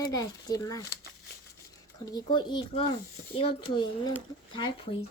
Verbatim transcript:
냈지만 그리고 이건 이건 저희는 잘 보이